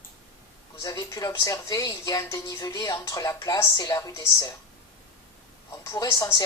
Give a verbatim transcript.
Vous avez pu l'observer, il y a un dénivelé entre la place et la rue des Sœurs. On pourrait s'en servir